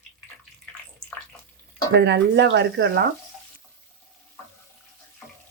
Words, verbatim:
இது நல்லா வறுக்கலாம்.